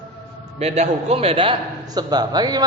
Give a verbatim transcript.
Beda hukum, beda sebab. Lagi gimana?